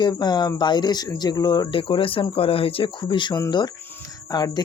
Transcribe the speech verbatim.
বাইরে যেগুলো ডেকোরেশন করা হয়েছে খুবই সুন্দর। আর